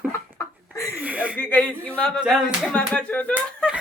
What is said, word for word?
अभी कहीं इसकी माँ का इसकी माँ का छोटो